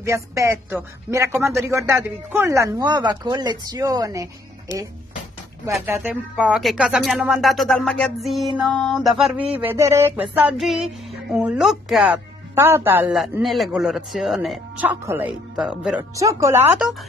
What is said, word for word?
Vi aspetto, mi raccomando, ricordatevi, con la nuova collezione. E guardate un po' che cosa mi hanno mandato dal magazzino da farvi vedere quest'oggi. Un look total nella colorazione chocolate, ovvero cioccolato,